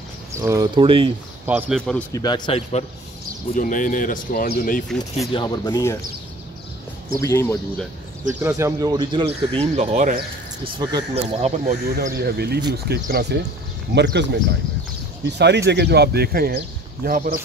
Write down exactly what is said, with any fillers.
थोड़े ही फासले पर उसकी बैक साइड पर वो जो नए नए रेस्टोरेंट, जो नई फूड स्ट्रीट यहाँ पर बनी है, वो भी यहीं मौजूद है। तो एक तरह से हम जो ओरिजिनल कदीम लाहौर है इस वक्त में वहाँ पर मौजूद है, और ये हवेली भी उसके एक तरह से मरकज़ में कायम है। ये सारी जगह जो आप देख रहे हैं यहाँ पर